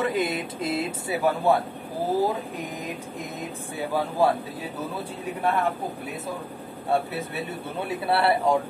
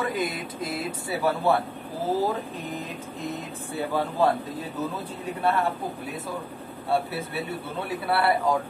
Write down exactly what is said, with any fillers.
Eight eight seven one four eight eight seven one. तो ये दोनों चीज लिखना है आपको, प्लेस और फेस वैल्यू दोनों लिखना है और